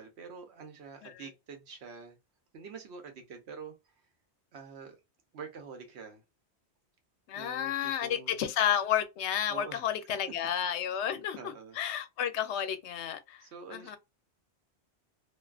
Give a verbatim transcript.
Pero ano siya, Mm. addicted siya. Hindi man siguro addicted pero, ah, workaholic siya. Yung Ah, addicted tipong siya sa work niya, oo. workaholic talaga, ayun. Oo. Workaholic nga, So ano siya uh-huh.